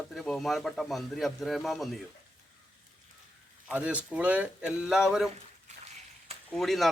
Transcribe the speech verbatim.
ബഹുമാനപ്പെട്ട മന്ത്രി അബ്ദുറഹ്മാൻ വന്നിരുന്നു. അത് സ്കൂള് എല്ലാവരും കൂടി